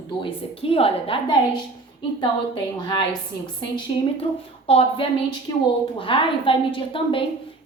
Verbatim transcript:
dois aqui, olha, dá dez. Então, eu tenho raio cinco centímetros. Obviamente que o outro raio vai medir também